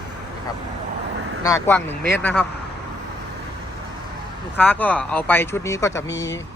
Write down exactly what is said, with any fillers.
นะครับหน้ากว้างหนึ่งเมตรนะครับลูกค้าก็เอาไปชุดนี้ก็จะมี